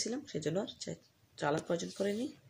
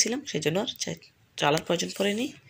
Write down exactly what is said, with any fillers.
ছিলাম, সেজন্য আর চালার প্রয়োজন পড়েনি।